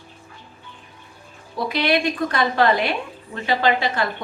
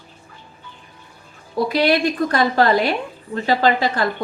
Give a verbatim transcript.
ఒకే దిక్కు కలపాలి, ఉల్టా పల్టా కలుపు.